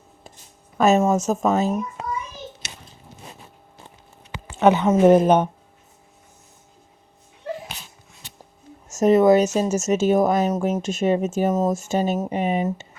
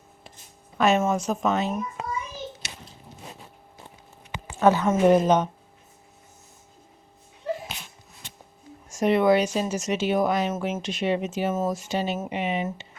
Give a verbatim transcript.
I am also fine. Alhamdulillah. So viewers, in this video I am going to share with you a most stunning and